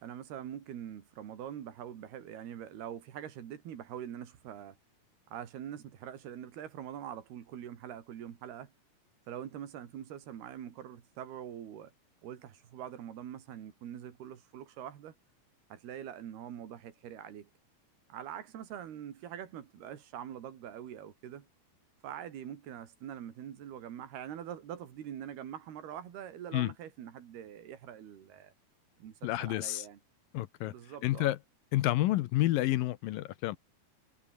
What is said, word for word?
انا مثلا ممكن في رمضان بحاول بحب يعني ب... لو في حاجه شدتني بحاول ان انا اشوفها عشان الناس متحرقش، لان بتلاقي في رمضان على طول كل يوم حلقه كل يوم حلقه. فلو انت مثلا في مسلسل معين مقرر تتابعه و- وقلت هشوفه بعد رمضان مثلا يكون نزل كله اشوفه لقشة واحدة، هتلاقي لا ان هو الموضوع هيتحرق عليك. على عكس مثلا في حاجات ما بتبقاش عاملة ضجة قوي او كده، فعادي ممكن استنى لما تنزل واجمعها. يعني انا ده, ده تفضيلي ان انا اجمعها مرة واحدة، الا لو انا إمم. خايف ان حد يحرق ال- المسلسل عليا الأحداث. يعني. أوكي. بالظبط اه. أنت أنت عمومًا بتميل لأي نوع من الأفلام؟